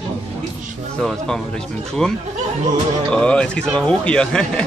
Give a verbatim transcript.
So, jetzt fahren wir durch mit dem Turm. Oh, jetzt geht's aber hoch hier.